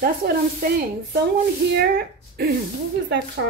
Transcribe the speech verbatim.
That's what I'm saying. Someone here, who was that card?